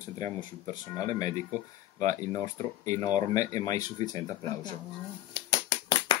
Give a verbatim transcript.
Concentriamo sul personale medico, va il nostro enorme e mai sufficiente applauso.